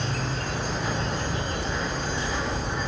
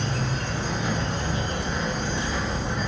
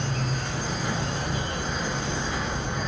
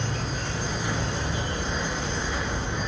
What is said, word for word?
(no speech)